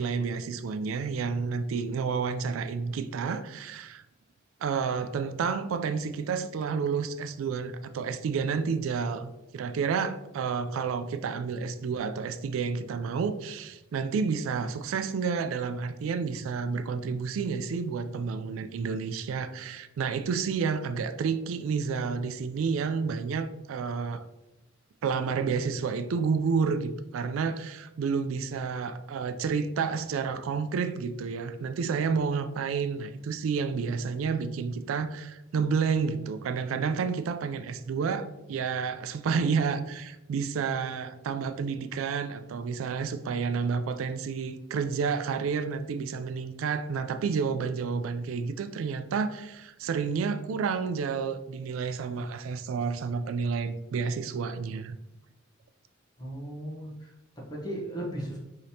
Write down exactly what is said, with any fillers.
nilai beasiswanya yang nanti ngewawancarain kita uh, tentang potensi kita setelah lulus S dua atau S tiga nanti, Jal. Kira-kira uh, kalau kita ambil S dua atau S tiga yang kita mau, nanti bisa sukses nggak? Dalam artian bisa berkontribusi nggak sih buat pembangunan Indonesia? Nah, itu sih yang agak tricky nih, Zal. Di sini yang banyak uh, pelamar beasiswa itu gugur gitu karena belum bisa uh, cerita secara konkret gitu ya. Nanti saya mau ngapain? Nah, itu sih yang biasanya bikin kita ngeblank gitu. Kadang-kadang kan kita pengen S dua ya supaya bisa tambah pendidikan atau misalnya supaya nambah potensi kerja, karir nanti bisa meningkat. Nah, tapi jawaban-jawaban kayak gitu ternyata seringnya kurang, Jal, dinilai sama asesor, sama penilai beasiswanya. Oh, tapi lebih